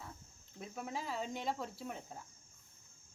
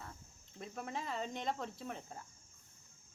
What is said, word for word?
விருப்பம்னா எண்ணெயில் பொரிச்சும் எடுக்கலாம்.